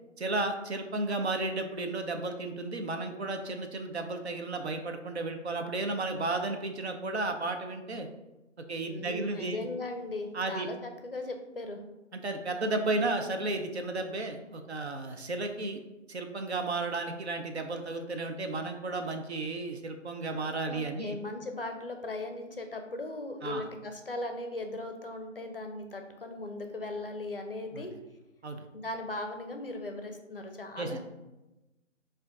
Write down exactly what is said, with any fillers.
చిల శిల్పంగా మారేటప్పుడు ఎన్నో దెబ్బలు తింటుంది. మనం కూడా చిన్న చిన్న దెబ్బలు తగిలినా భయపడకుండా వెళ్ళిపోవాలి. అప్పుడేమైనా మనకు బాధనిపించినా కూడా ఆ పాట వింటే ఓకే. ఇది తగిలింది. నిజంగా అండి. అది చాలా చక్కగా చెప్పారు. అంటే అది పెద్ద దెబ్బయినా సర్లే ఇది చిన్న దెబ్బే. ఒక శిలకి శిల్పంగా మారడానికి ఇలాంటి దెబ్బలు తగులుతూనే ఉంటే మనం కూడా మంచి శిల్పంగా మారాలి అని ఓకే. మంచి బాటలో ప్రయాణించేటప్పుడు ఆ! ఇలాంటి కష్టాలనేవి ఎదురవుతూ ఉంటే దాన్ని తట్టుకొని ముందుకు వెళ్ళాలి అనేది అవును. అవును. దాని భావనగా మీరు వివరిస్తున్నారు. చాలా చేశాను.